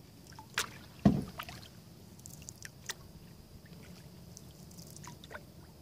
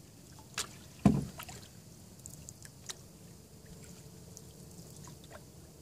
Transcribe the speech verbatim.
(no speech)